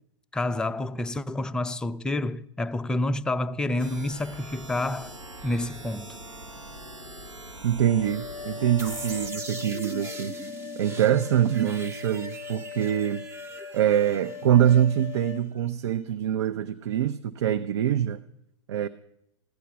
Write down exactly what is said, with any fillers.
Casar, porque se eu continuasse solteiro, é porque eu não estava querendo me sacrificar nesse ponto. Entendi, entendi o que você quis dizer assim. É interessante, mano, isso aí, porque é, quando a gente entende o conceito de noiva de Cristo, que é a igreja,